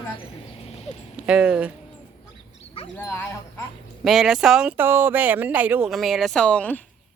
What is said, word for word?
เออแม่ละสองโตแม่มันได้ลูกนะแม่ละสอง